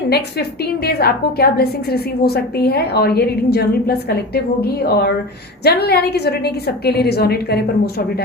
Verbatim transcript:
next fifteen days आपको क्या blessings receive हो सकती है, और ये रीडिंग जनरल प्लस कलेक्टिव होगी, और जनरल यानी कि जरूरी नहीं कि सबके लिए रिजोनेट करे, पर मोस्ट ऑफ द टाइम